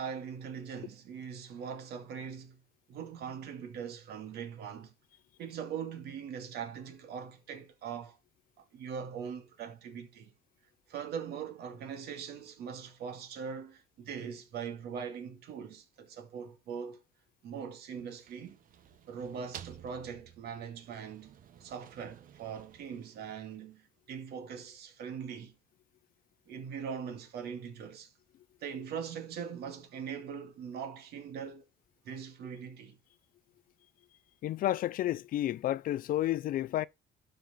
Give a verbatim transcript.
intelligence is what separates good contributors from great ones. It's about being a strategic architect of your own productivity. Furthermore, organizations must foster this by providing tools that support both modes seamlessly: robust project management software for teams and deep focus friendly environments for individuals. The infrastructure must enable, not hinder, this fluidity. Infrastructure is key, but so is refinement.